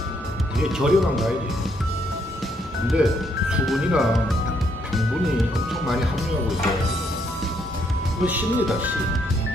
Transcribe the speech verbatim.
이게 저렴한 과일이에요. 근데 수분이랑 당분이 엄청 많이 함유하고 있어요. 이거 씨입니다, 씨.